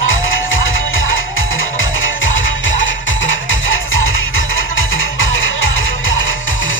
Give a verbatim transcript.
(no speech)